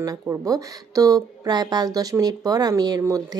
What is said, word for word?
রান্না করব। তো প্রায় পাঁচ দশ মিনিট পর আমি এর মধ্যে